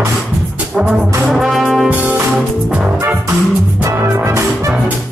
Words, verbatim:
(no speech)